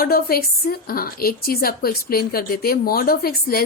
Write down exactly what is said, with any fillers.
mod of x, हाँ एक चीज आपको एक्सप्लेन कर देते हैं, मॉड ऑफ एक्स लेस